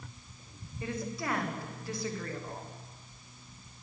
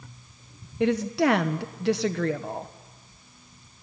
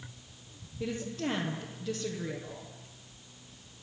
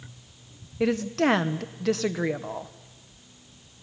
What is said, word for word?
It is damned disagreeable.